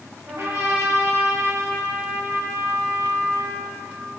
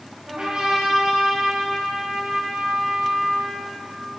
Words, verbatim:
(no speech)